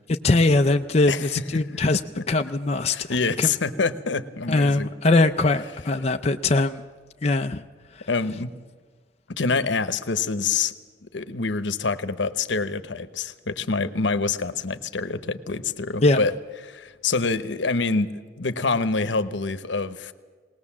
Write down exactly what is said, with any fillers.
I tell you that the, the student has become the master. Yes. um, I don't know quite about that, but um, yeah. Um, can I ask, this is, we were just talking about stereotypes, which my, my Wisconsinite stereotype bleeds through. Yeah. But, so the, I mean, the commonly held belief of